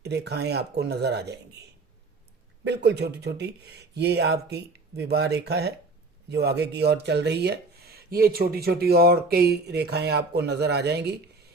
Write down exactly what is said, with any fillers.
रेखाएं आपको नज़र आ जाएंगी, बिल्कुल छोटी छोटी। ये आपकी विवाह रेखा है जो आगे की ओर चल रही है। ये छोटी छोटी और कई रेखाएं आपको नज़र आ जाएंगी।